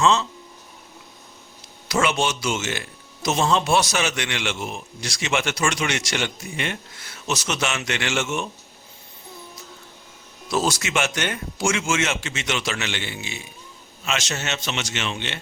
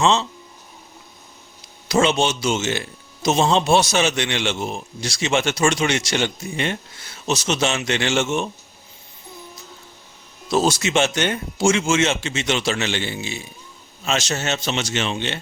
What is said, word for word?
हाँ थोड़ा बहुत दोगे तो वहाँ बहुत सारा देने लगो। जिसकी बातें थोड़ी थोड़ी अच्छी लगती हैं उसको दान देने लगो तो उसकी बातें पूरी पूरी आपके भीतर उतरने लगेंगी। आशा है आप समझ गए होंगे।